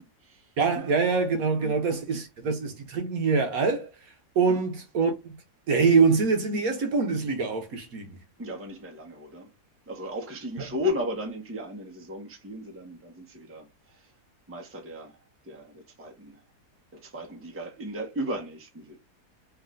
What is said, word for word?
Ja, ja, ja, genau, genau, das ist, das ist, die trinken hier Alp und, und, hey, und sind jetzt in die erste Bundesliga aufgestiegen. Ja, aber nicht mehr lange, oder? Also aufgestiegen schon, aber dann irgendwie eine Saison spielen sie, dann, dann sind sie wieder Meister der, der, der zweiten, der zweiten Liga in der übernächsten Saison.